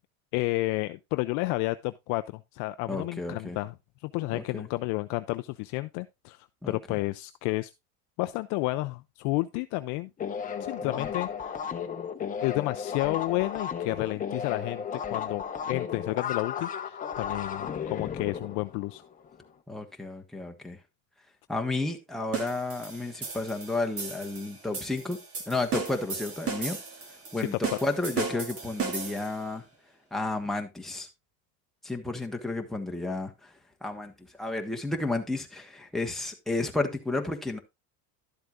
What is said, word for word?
Eh, pero yo la dejaría de top cuatro. O sea, a mí no me Ok, ok, encanta. Es un personaje que ok, nunca me llegó a encantar lo suficiente, pero ok. pues que es bastante bueno. Su ulti también, sinceramente, es demasiado buena y que ralentiza a la gente cuando entra y salgan de la ulti. También como que es un buen plus. Ok, ok, ok. A mí, ahora me estoy pasando al, al top cinco. No, al top cuatro, ¿cierto? El mío. Sí, Bueno, el top top cuatro. cuatro yo creo que pondría a Mantis. Cien por ciento creo que pondría a Mantis. A ver, yo siento que Mantis es, es particular porque no-